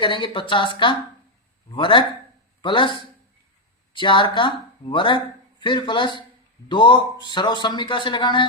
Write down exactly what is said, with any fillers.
करेंगे पचास का वर्ग प्लस चार का वर्ग फिर प्लस दो सर्वसम्मी का से लगाना है